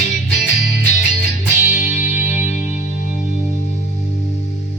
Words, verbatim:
(no speech)